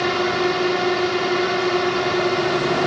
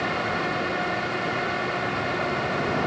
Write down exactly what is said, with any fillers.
(no speech)